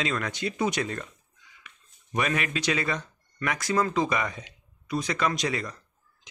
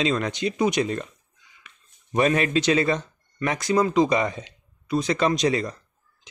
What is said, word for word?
नहीं होना चाहिए, टू चलेगा। वन हेड भी चलेगा, मैक्सिमम टू कहा है, टू से कम चलेगा।